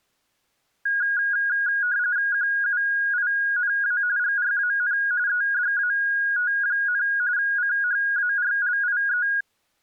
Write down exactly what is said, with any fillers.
(no speech)